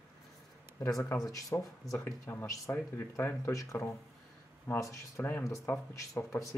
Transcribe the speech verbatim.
Для заказа часов заходите на наш сайт виптайм точка ру. Мы осуществляем доставку часов по всей